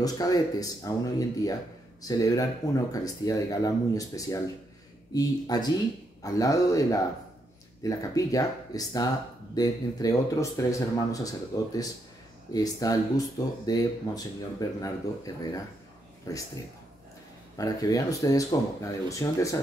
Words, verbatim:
Los cadetes aún hoy en día celebran una Eucaristía de gala muy especial y allí al lado de la, de la capilla está, de, entre otros tres hermanos sacerdotes, está el busto de Monseñor Bernardo Herrera Restrepo. Para que vean ustedes cómo la devoción del